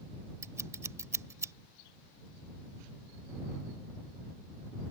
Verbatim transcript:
(no speech)